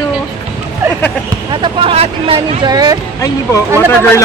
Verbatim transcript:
Ito po ang ating manager. Ay, hindi po. Water girl